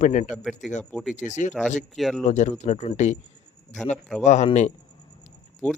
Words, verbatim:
independent అభ్యర్థిగా పోటీ చేసి రాజకీయాల్లో జరుగుతున్నటువంటి ధన ప్రవాహాన్ని పూర్తి